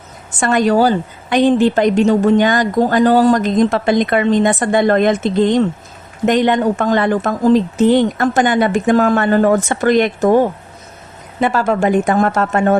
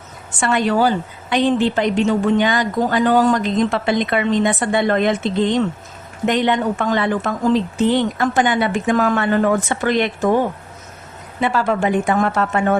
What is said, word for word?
Sa ngayon ay hindi pa ibinubunyag kung ano ang magiging papel ni Carmina sa The Loyalty Game, dahilan upang lalo pang umigting ang pananabik ng mga manonood sa proyekto. Napapabalitang mapapanood